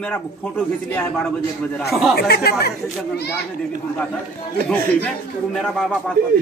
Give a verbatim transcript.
मेरा फोटो खींच लिया है बारह बजे एक बजे रात में, में देखी सुनता था धोखे में, तो मेरा बाबा पास